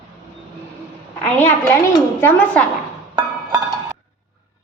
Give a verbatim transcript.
आणि आपला नेहमीचा मसाला.